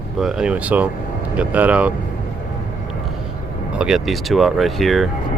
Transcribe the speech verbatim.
But anyway, so get that out. I'll get these two out right here.